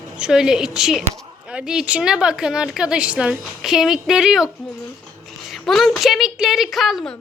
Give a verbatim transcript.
Şöyle içi. Hadi içine bakın arkadaşlar. Kemikleri yok bunun. Bunun kemikleri kalmamış.